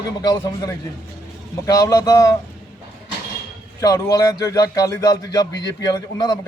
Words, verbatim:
ਮੁਕਾਬਲਾ ਸਮਝਣਾ ਜੀ। ਮੁਕਾਬਲਾ ਤਾਂ ਝਾੜੂ ਵਾਲਿਆਂ 'ਚ ਜਾਂ ਅਕਾਲੀ ਦਲ 'ਚ ਜਾਂ ਬੀਜੇਪੀ ਵਾਲਿਆਂ 'ਚ ਉਹਨਾਂ ਦਾ